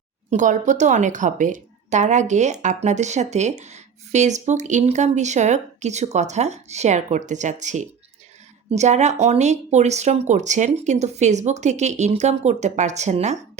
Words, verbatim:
গল্প তো অনেক হবে, তার আগে আপনাদের সাথে ফেসবুক ইনকাম বিষয়ক কিছু কথা শেয়ার করতে চাচ্ছি। যারা অনেক পরিশ্রম করছেন কিন্তু ফেসবুক থেকে ইনকাম করতে পারছেন না,